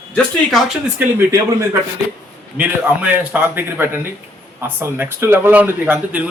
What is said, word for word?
Just ఈ collection తీసుకెళ్ళి మీ table మీద పెట్టండి, మీరు అమ్మాయి స్టాక్ దగ్గర పెట్టండి, అసలు నెక్స్ట్ లెవెల్లో ఉంటుంది. ఇక అంతే తిరుగు